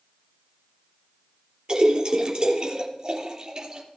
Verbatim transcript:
(no speech)